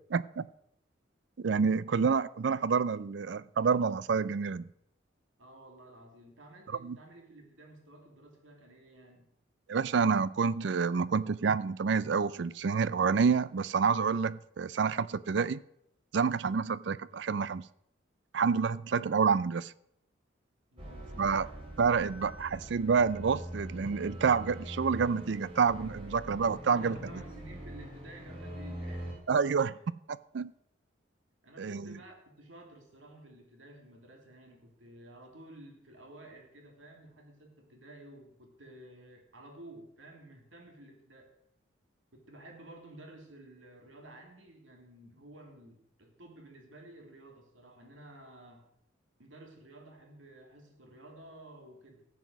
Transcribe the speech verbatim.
يعني كلنا كلنا حضرنا ال- حضرنا العصايه الجميله دي. اه والله العظيم. انت عملت ايه؟ كنت عامل ايه في الابتدائي؟ مستواك الدراسي فيها كان ايه يعني؟ يا باشا انا كنت ما كنتش يعني متميز قوي في السنين الاولانيه، بس انا عاوز اقول لك في سنه خمسه ابتدائي زي ما كانش عندنا سته، كانت اخرنا خمسه. الحمد لله طلعت الاول على المدرسه. اه ففرقت بقى، حسيت بقى ان بص، لان التعب جا- الشغل جاب نتيجه، التعب المذاكره بقى والتعب جابت نتيجه. ثمان سنين في الابتدائي جاب نتيجة. ايوه. انا كنت إيه، بقى كنت شاطر الصراحة في الابتدائي في المدرسة، يعني كنت على طول في الاوائل كده فاهم، لحد ستة ابتدائي، وكنت على طول فاهم مهتم في الابتدائي. كنت بحب برضو مدرس الرياضة عندي، كان هو الطب بالنسبة لي الرياضة الصراحة، ان انا مدرس الرياضة احب حصة الرياضة وكده.